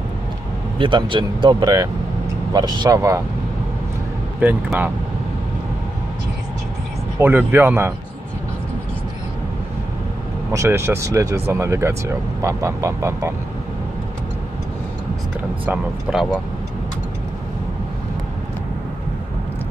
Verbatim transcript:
Witam, dzień dobry. Warszawa. Piękna. Ulubiona. Muszę jeszcze śledzić za nawigacją. Pam, pam, pam, pam, pam. Skręcamy w prawo.